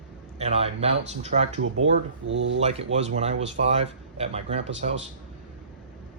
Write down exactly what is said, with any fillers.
and I mount some track to a board like it was when I was five at my grandpa's house,